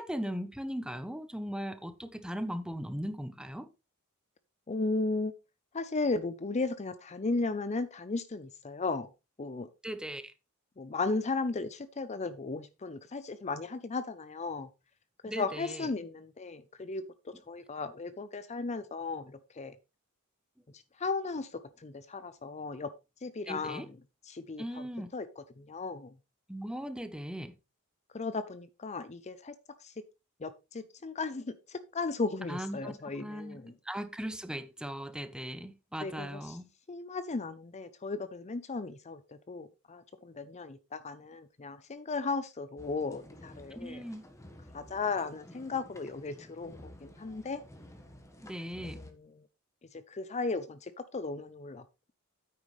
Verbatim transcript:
되는 편인가요? 정말 어떻게 다른 방법은 없는 건가요? 어 사실 뭐 무리해서 그냥 다니려면은 다닐 수는 있어요. 뭐 네네. 뭐 많은 사람들이 출퇴근을 뭐 오십 분 그 사실 많이 하긴 하잖아요. 그래서 할 네네. 수는 있는데 그리고 또 저희가 외국에 살면서 이렇게 뭐지 타운하우스 같은 데 살아서 네네. 옆집이랑 집이 바로 음. 붙어 있거든요. 어 네네. 그러다 보니까 이게 살짝씩 옆집 층간 층간 소음이 아. 있어요 저희는. 아 그럴 수가 있죠. 네네. 네 그래서 맞아요. 심하진 않은데 저희가 그래서 맨 처음에 이사 올 때도 '아 쪼끔 몇 년 있다가는 그냥 싱글 하우스로 이사를 음. 가자.'라는 생각으로 여길 들어온 거긴 한데 네. 어 이제 그 사이에 우선 집값도 너무 많이 올랐고